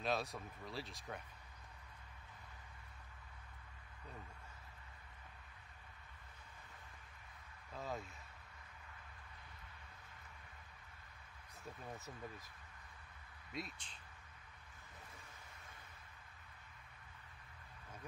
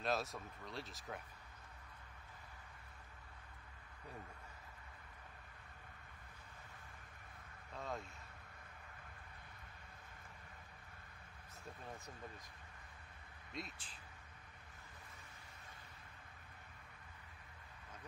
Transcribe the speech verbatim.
No, this is some religious crap. Isn't it? Oh yeah. Stepping on somebody's beach.